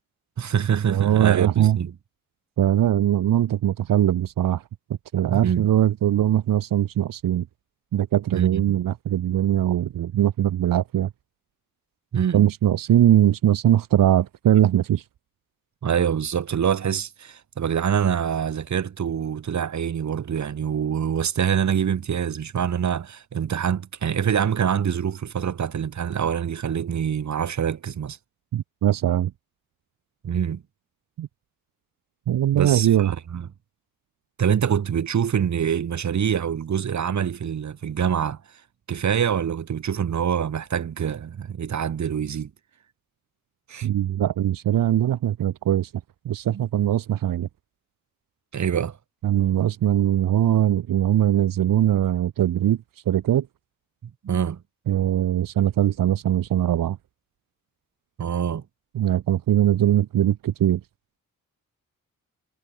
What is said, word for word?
هو ايوه هو بالظبط. فلا، م- منطق متخلف بصراحة. كنت عارف اللي مم. هو تقول لهم احنا أصلا مش ناقصين دكاترة جايين مم. من آخر الدنيا وبنحضر بالعافية، مم. فمش ناقصين مش ناقصين اختراعات، كفاية اللي احنا فيه. ايوه بالظبط، اللي هو تحس طب يا جدعان انا ذاكرت وطلع عيني برضو يعني، و- واستاهل ان انا اجيب امتياز، مش معنى ان انا امتحنت يعني. افرض يا عم كان عندي ظروف في الفتره بتاعت الامتحان الاولاني دي خلتني ما اعرفش اركز مثلا. مثلا امم. ربنا بس ف... يهديهم. طب انت كنت بتشوف ان المشاريع او الجزء العملي في ال- في الجامعه كفايه، ولا كنت بتشوف ان هو محتاج يتعدل ويزيد؟ لا، المشاريع عندنا احنا كانت كويسة، بس احنا كان ناقصنا حاجة. ايه بقى؟ كان ناقصنا إن هو إن هما ينزلونا تدريب في شركات، اه. آه، سنة تالتة مثلا وسنة رابعة. اه. يعني كانوا المفروض ينزلونا تدريب كتير.